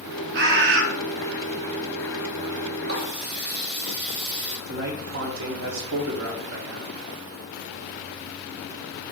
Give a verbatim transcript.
Light content has photographed right now.